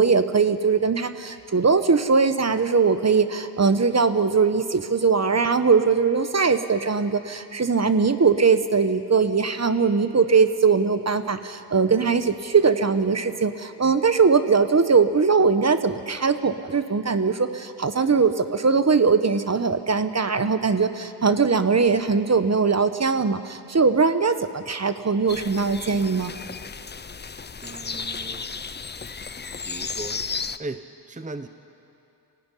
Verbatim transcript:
我也可以就是跟他主动去说一下，就是我可以，嗯，就是要不就是一起出去玩儿啊，或者说就是用下一次的这样一个事情来弥补这一次的一个遗憾，或者弥补这一次我没有办法，嗯，跟他一起去的这样的一个事情。嗯，但是我比较纠结，我不知道我应该怎么开口呢，就是总感觉说好像就是怎么说都会有一点小小的尴尬，然后感觉好像就两个人也很久没有聊天了嘛，所以我不知道应该怎么开口，你有什么样的建议吗？嗯，比如说，哎，圣诞节